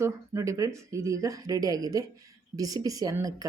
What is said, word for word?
So ನೋಡಿ friends, ಇದೀಗ ರೆಡಿಯಾಗಿದೆ. ಬಿಸಿ ಬಿಸಿ ಅನ್ನಕ್ಕೆ